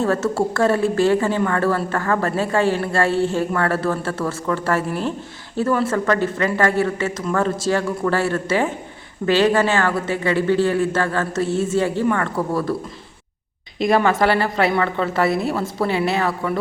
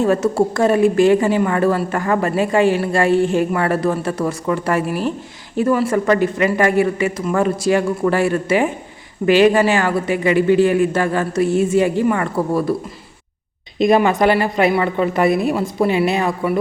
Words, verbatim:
ಇವತ್ತು ಕುಕ್ಕರಲ್ಲಿ ಬೇಗನೆ ಮಾಡುವಂತಹ ಬದನೆಕಾಯಿ ಎಣ್ಗಾಯಿ ಹೇಗೆ ಮಾಡೋದು ಅಂತ ತೋರಿಸ್ಕೊಡ್ತಾ ಇದ್ದೀನಿ. ಇದು ಒಂದು ಸ್ವಲ್ಪ ಡಿಫ್ರೆಂಟ್ ಆಗಿರುತ್ತೆ, ತುಂಬ ರುಚಿಯಾಗೂ ಕೂಡ ಇರುತ್ತೆ, ಬೇಗನೆ ಆಗುತ್ತೆ. ಗಡಿಬಿಡಿಯಲ್ಲಿದ್ದಾಗ ಅಂತೂ ಈಸಿಯಾಗಿ ಮಾಡ್ಕೋಬೋದು. ಈಗ ಮಸಾಲೆನ ಫ್ರೈ ಮಾಡ್ಕೊಳ್ತಾ ಇದ್ದೀನಿ. ಒಂದು ಸ್ಪೂನ್ ಎಣ್ಣೆ ಹಾಕ್ಕೊಂಡು